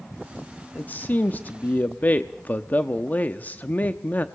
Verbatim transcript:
It seems to be a bait the devil lays to make men